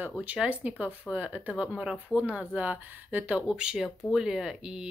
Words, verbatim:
участников этого марафона за это общее поле и